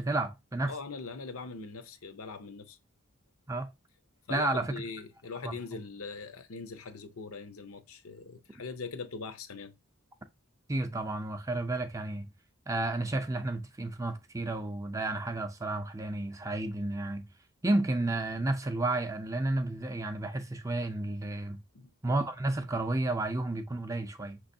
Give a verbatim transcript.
بتلعب اه، بنفسك؟ انا اللي انا اللي بعمل من نفسي، بلعب من نفسي. اه. لا على فالواحد فكره. ايه، الواحد ينزل آه، ينزل حجز كوره، ينزل ماتش، آه، حاجات زي كده بتبقى احسن يعني. كتير طبعا، وخلي بالك يعني. آه انا شايف ان احنا متفقين في نقط كتيره، وده يعني حاجه الصراحه مخليني سعيد ان يعني يمكن آه نفس الوعي، لان انا بالذات يعني بحس شويه ان ال- معظم الناس الكرويه وعيهم بيكون قليل شويه.